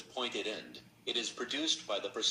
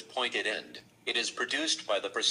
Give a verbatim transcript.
pointed end. It is produced by the